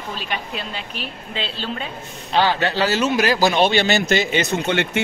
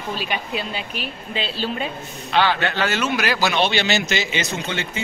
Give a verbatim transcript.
publicación de aquí, de Lumbre? Ah, la de Lumbre, bueno, obviamente es un colectivo